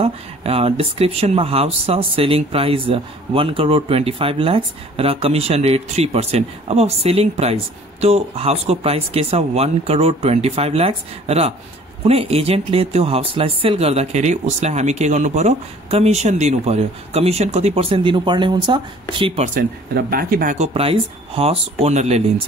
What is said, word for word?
Description में house selling price one crore twenty five lakhs र commission rate three percent. अब selling price तो house को price के छ one crore twenty five lakhs र कुनै एजेन्टले त्यो हाउसलाई सेल गर्दाखेरि उसलाई हामी के गर्नु पर्यो, कमिशन दिनु पर्यो। कमिशन कति पर्सेन्ट दिनुपर्ने हुन्छ, थ्री पर्सेंट र बाँकी भएको प्राइस हाउस ओनरले लिन्छ।